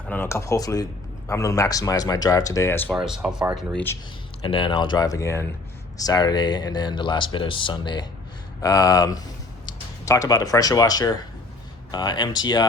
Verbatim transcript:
I don't know, hopefully I'm gonna maximize my drive today as far as how far I can reach, and then I'll drive again Saturday, and then the last bit is Sunday. Um, talked about the pressure washer, uh, M T I.